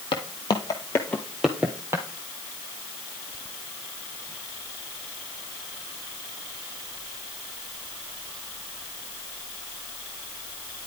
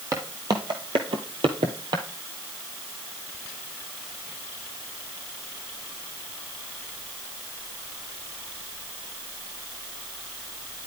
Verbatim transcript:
(no speech)